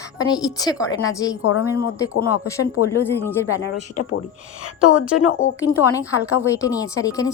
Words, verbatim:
মানে ইচ্ছে করে না যে এই গরমের মধ্যে কোনো অকেশন পড়লেও যদি নিজের বেনারসিটা পরি। তো ওর জন্য ও কিন্তু অনেক হালকা ওয়েটে নিয়েছে। আর এখানে